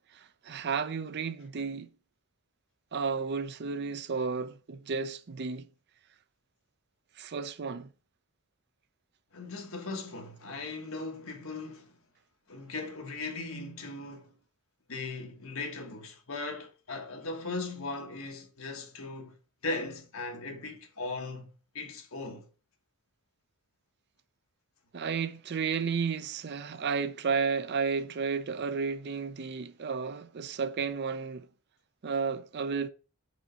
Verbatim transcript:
Have you read the uh, whole series or just the first one? And just the first one. I know people get really into the later books, but uh, the first one is just too dense and epic on its own. It really is. uh, I try. I tried uh, reading the uh, second one. Uh, I will